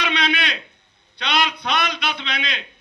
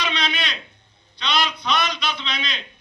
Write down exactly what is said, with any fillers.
चार महीने चार साल दस महीने